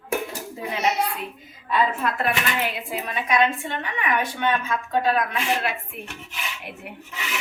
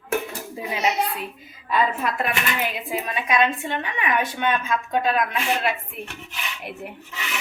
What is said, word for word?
ধুয়ে রাখছি। আর ভাত রান্না হয়ে গেছে, মানে কারেন্ট ছিল না না ওই সময় ভাত কটা রান্না করে রাখছি। এই যে